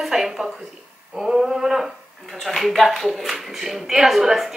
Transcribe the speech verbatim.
Fai un po' così. Uno. Faccio anche il gatto che si tira sulla schiena.